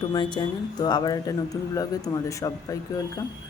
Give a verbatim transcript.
To my channel. তো আবার একটা নতুন ব্লগে তোমাদের সবাইকে ওয়েলকাম।